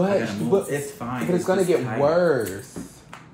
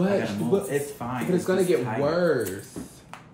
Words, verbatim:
What? What? It's fine. But it's, it's gonna get tired. worse.